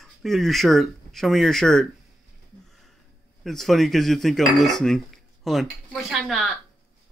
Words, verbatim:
Look at your shirt. Show me your shirt. It's funny because you think I'm listening. Hold on. Which I'm not.